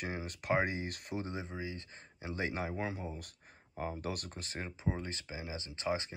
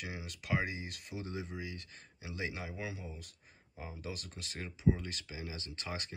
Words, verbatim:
gyms, parties, food deliveries, and late-night wormholes. Um, those are considered poorly spent as intoxicants.